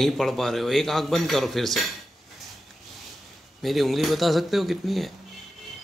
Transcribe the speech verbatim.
नहीं पढ़ पा रहे हो, एक आंख बंद करो फिर से। मेरी उंगली बता सकते हो कितनी है?